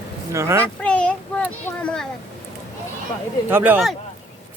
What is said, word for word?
Aha. Thơm đâu?